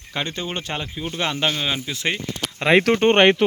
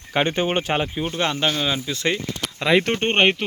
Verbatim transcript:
కడితే కూడా చాలా క్యూట్గా అందంగా కనిపిస్తాయి. రైతు టు రైతు